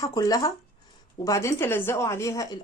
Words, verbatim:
كلها، وبعدين تلزقوا عليها